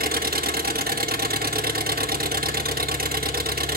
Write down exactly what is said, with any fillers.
(no speech)